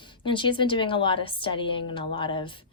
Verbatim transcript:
And she's been doing a lot of studying and a lot of